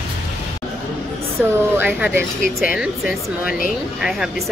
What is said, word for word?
So I hadn't eaten since morning. I have decided